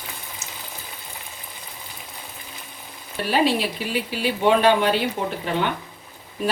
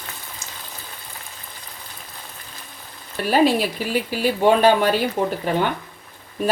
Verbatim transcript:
இல்லை நீங்கள் கிள்ளி கிள்ளி போண்டா மாதிரியும் போட்டுக்கலாம்.